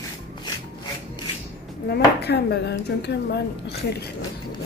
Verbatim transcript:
نمک کم بدن چون که من خیلی خیلی